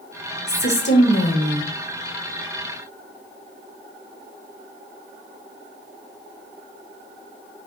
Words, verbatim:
System name.